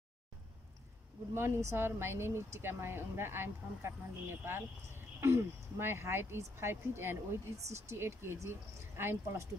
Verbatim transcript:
Good morning, sir. My name is Tikamaya Umra. I am from Kathmandu, Nepal. My height is five feet and weight is sixty-eight kilograms. I am plus two